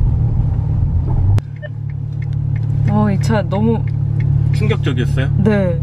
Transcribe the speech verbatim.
어, 이 차 너무 충격적이었어요? 네.